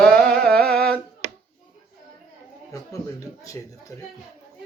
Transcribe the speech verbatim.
Yapma böyle şey defteri.